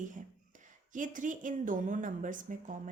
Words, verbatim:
है। ये थ्री इन दोनों नंबर्स में कॉमन